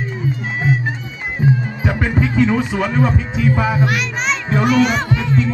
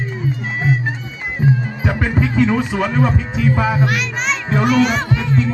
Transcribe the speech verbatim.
จะเป็นพริกขี้หนูสวนหรือว่าพริกชี้ฟ้าครับเดี๋ยวรู้ครับ